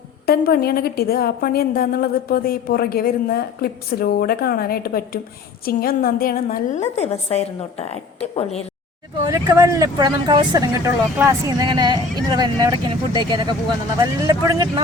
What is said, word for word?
ട്ടൻ പണിയാണ് കിട്ടിയത്. ആ പണി എന്താണെന്നുള്ളത് ഇപ്പോൾ ഈ പുറകെ വരുന്ന ക്ലിപ്സിലൂടെ കാണാനായിട്ട് പറ്റും. ചിങ്ങ ഒന്നാം തീയതിയാണ്. നല്ല ദിവസമായിരുന്നു കേട്ടോ, അടിപൊളിയായിരുന്നു. ഇതുപോലെയൊക്കെ വല്ലപ്പോഴും നമുക്ക് അവസരം കിട്ടുള്ളൂ. ക്ലാസ്സിൽ നിന്ന് ഇങ്ങനെ ഇന്നലെ തന്നെ എവിടേക്കാണ് ഫുഡ് കഴിക്കാനൊക്കെ പോകാന്നുള്ള വല്ലപ്പോഴും കിട്ടണം.